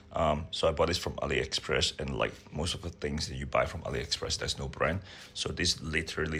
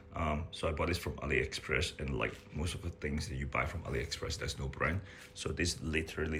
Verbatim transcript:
Um, so I bought this from AliExpress, and like most of the things that you buy from AliExpress, there's no brand. So this literally